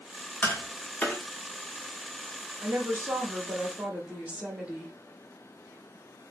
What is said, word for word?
I never saw her, but I thought of the Yosemite.